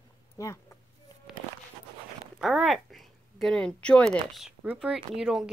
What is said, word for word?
yeah. Alright. Gonna enjoy this. Rupert, you don't get